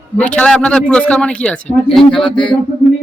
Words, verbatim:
এই খেলায় আপনাদের পুরস্কার মানে কি আছে? এই খেলাতে